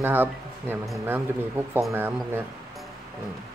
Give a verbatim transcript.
นะครับเนี่ยมันเห็นไหมมันจะมีพวกฟองน้ำพวกเนี้ย